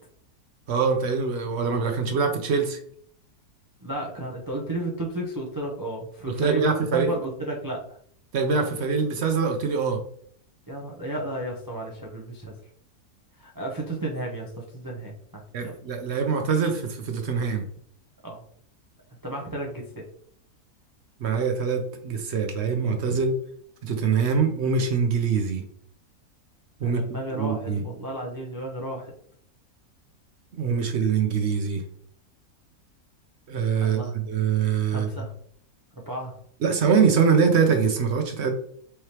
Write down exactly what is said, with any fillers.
اه تقريبا، ولا ما كانش بيلعب في تشيلسي؟ لا كان، انت قلت لي في التوب ستة قلت لك اه، في قلت لك فريق بيلعب في مستقبل فريق قلت لك لا. قلت لك بيلعب في فريق يلبس ازرق، قلت لي اه. يا يا لا يا اسطى معلش، ما بلبسش ازرق. آه، في توتنهام يا اسطى، في توتنهام ها، يعني يلا. لا- لعيب معتزل في, في, في توتنهام. اه. انت معاك ثلاث جنسيات. معايا ثلاث جسات، لعيب معتزل في توتنهام ومش انجليزي. ومش انا دماغي راحت انجليزي. والله العظيم، دماغي راحت. ومش الانجليزي. آه يلا. آه. خمسة. أربعة. لا ثواني ثواني، ليا ثلاثة جس، ما تقعدش تعد.